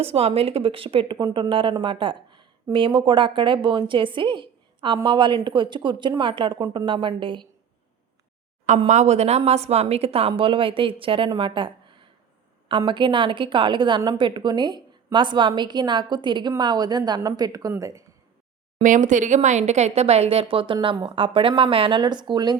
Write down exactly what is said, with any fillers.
స్వామిలకి భిక్ష పెట్టుకుంటున్నారనమాట. మేము కూడా అక్కడే భోంచేసి అమ్మ వాళ్ళ ఇంటికి వచ్చి కూర్చుని మాట్లాడుకుంటున్నామండి. అమ్మ వదిన మా స్వామికి తాంబూలం అయితే ఇచ్చారనమాట. అమ్మకి నాన్నకి కాళ్ళకి దండం పెట్టుకుని మా స్వామికి నాకు తిరిగి మా వదిన దండం పెట్టుకుంది. మేము తిరిగి మా ఇంటికి అయితే బయలుదేరిపోతున్నాము. అప్పుడే మా మేనల్లుడు స్కూల్ నుంచి